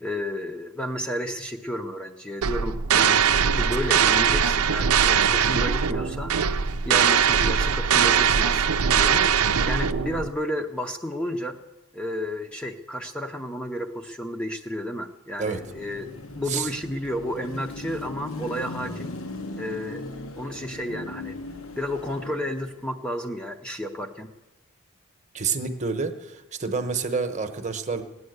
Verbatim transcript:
Ee, ben mesela resti çekiyorum öğrenciye. Diyorum bu böyle deneyeceksin. Yani hoşuna gitmiyorsa yarın yapacaksa katılabilirsiniz. Yani biraz böyle baskın olunca e, şey karşı taraf hemen ona göre pozisyonunu değiştiriyor değil mi? Yani Evet. e, bu bu işi biliyor. Bu emlakçı ama olaya hakim. E, onun için şey yani hani biraz o kontrolü elde tutmak lazım ya işi yaparken. Kesinlikle öyle. İşte ben mesela arkadaşlar